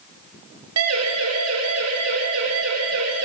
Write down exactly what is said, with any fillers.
(no speech)